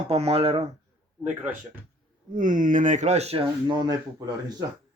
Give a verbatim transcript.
Лампа маляра. Найкраща. Не найкраща, але найпопулярніша.